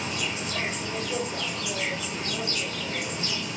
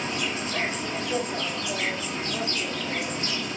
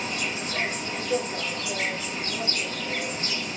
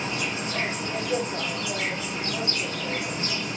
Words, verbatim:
(no speech)